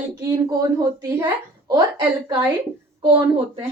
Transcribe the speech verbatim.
Alkene कौन होती है और एल्काइन कौन होते हैं।